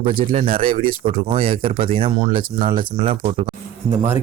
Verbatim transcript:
பட்ஜெட்டில் நிறைய வீடியோஸ் போட்டிருக்கோம். ஏக்கர் பார்த்தீங்கன்னா மூணு லட்சம் நாலு லட்சம் எல்லாம் போட்டிருக்கோம். இந்த மாதிரி